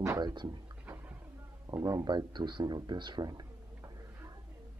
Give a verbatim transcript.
Bite me. I'm gonna bite Tosin, your best friend.